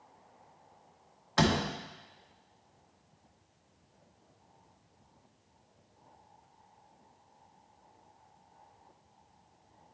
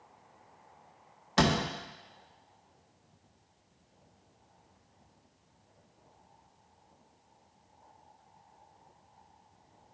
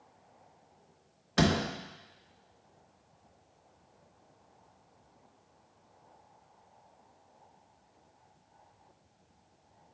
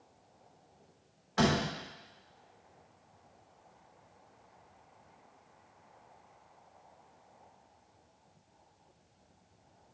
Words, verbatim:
(no speech)